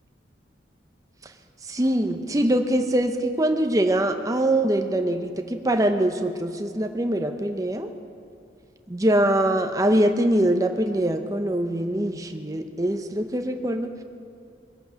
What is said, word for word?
Sí, sí, lo que sé es que cuando llega a donde la negrita, que para nosotros es la primera pelea, ya había tenido la pelea con Owen Ishii, es lo que recuerdo.